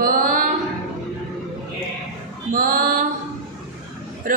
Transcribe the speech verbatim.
me